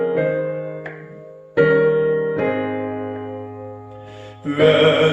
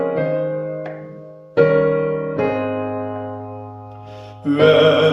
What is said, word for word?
Ve